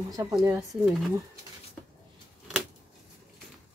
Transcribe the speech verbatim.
Siapa dia rasimin?